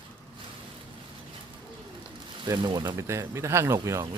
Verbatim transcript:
เต็มไปหมดนะมีแต่มีแต่ห้างนกพี่น้อง